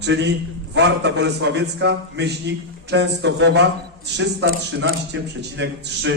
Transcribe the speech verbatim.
czyli Warta Bolesławiecka, myślnik Częstochowa trzysta trzynaście przecinek trzy.